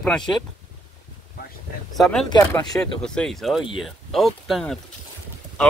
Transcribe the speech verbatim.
Prancheta? Sabendo que é prancheta vocês? Olha, olha o tanto.